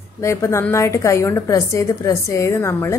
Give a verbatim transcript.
ഇപ്പോൾ നന്നായിട്ട് കൈ കൊണ്ട് പ്രസ് ചെയ്ത് പ്രസ് ചെയ്ത് നമ്മൾ